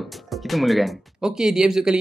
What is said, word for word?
Kita mulakan. Okey, di episod kali